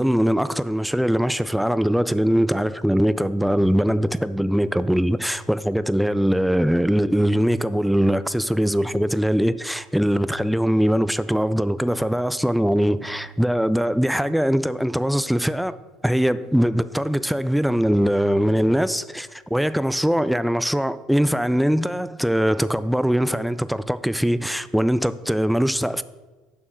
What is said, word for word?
من من اكتر المشاريع اللي ماشيه في العالم دلوقتي، لان انت عارف ان الميك اب بقى البنات بتحب الميك اب وال- والحاجات اللي هي ال- ال- الميك اب والاكسسوارز والحاجات اللي هي الايه اللي بتخليهم يبانوا بشكل افضل وكده. فده اصلا يعني ده ده دي حاجه انت انت باصص لفئه هي ب- بتارجت فئه كبيره من ال- من الناس، وهي كمشروع يعني مشروع ينفع ان انت ت- تكبره، وينفع ان انت ترتقي فيه، وان انت ت- ملوش سقف.